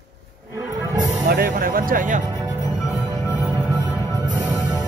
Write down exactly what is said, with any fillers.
Mà đây con này vẫn chạy nhá.